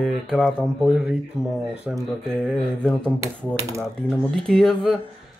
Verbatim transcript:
È calata un po' il ritmo, sembra che è venuta un po' fuori la Dinamo di Kiev.